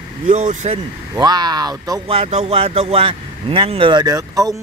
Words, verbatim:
vô sinh. Wow, tốt quá, tốt quá, tốt quá. Ngăn ngừa được ung